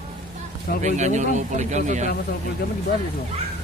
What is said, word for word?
Tapi nggak nyuruh poligami ya. Soal poligami dibahas gitu.